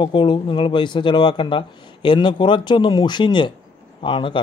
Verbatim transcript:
പൊക്കോളൂ, നിങ്ങൾ പൈസ ചിലവാക്കണ്ട എന്ന് കുറച്ചൊന്ന് മുഷിഞ്ഞ് ആണ്